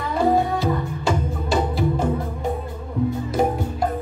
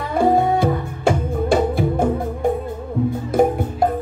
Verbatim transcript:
(no speech)